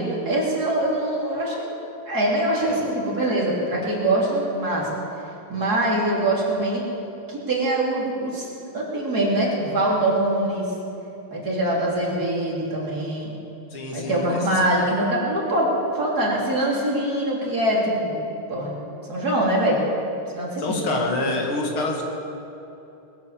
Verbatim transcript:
Esse eu eu eu acho é, né, eu achei assim, tipo, beleza, pra quem gosta, massa. Mas eu gosto também que tenha o os antigos mesmo, né, tipo Valdones, vai ter Geraldo Azevedo também, Sim, vai ter o sim, Bob esses Marley, que nunca não pode faltar, né, Cirano Cirino, que é tipo, porra, São João, né, velho? Cirano são os Cirino. caras, né? Os caras